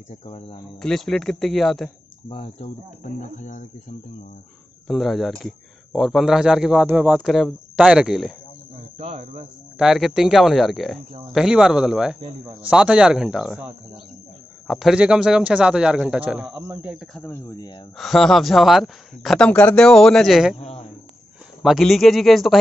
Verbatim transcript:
Clutch plate कितने की आते हैं? पंद्रह हजार के समथिंग। पंद्रह हजार की। और पंद्रह हजार के बाद में बात करें टायर अकेले, टायर बस टायर कितने? इक्यावन हजार के है। पहली बार बदलवाए? पहली बार। सात हजार घंटा में? सात हजार घंटा। अब फिर जे कम से कम छह सात हजार घंटा चले। अब मन ट्रैक्टर खत्म ही हो गया है। हाँ अब जवार खत्म कर दे हो ना जे है। बाकी लीकेज लीकेज तो